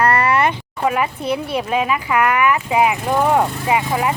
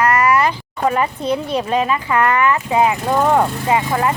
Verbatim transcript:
คนละชิ้นหยิบเลยนะคะแจกลูกแจกคนละ